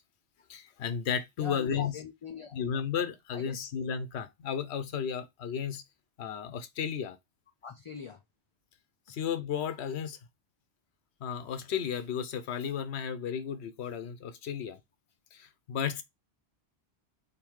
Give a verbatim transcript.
and that too Yeah, the against, same thing. uh, you remember, I against guess Sri Lanka. Oh, oh sorry, uh, against uh, Australia. Australia. She was brought against uh, Australia because Sefali Verma had a very good record against Australia. But